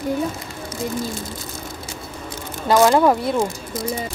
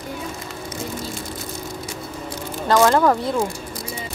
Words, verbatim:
Bila? Demi. Nak warna apa? Biru? Boleh.